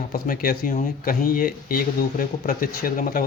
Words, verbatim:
आपस में कैसी होंगी, कहीं ये एक दूसरे को प्रतिच्छेद का मतलब